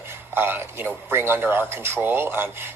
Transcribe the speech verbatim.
uh, you know, bring under our control. Um,